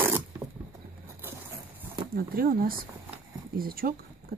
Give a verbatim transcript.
Внутри у нас язычок,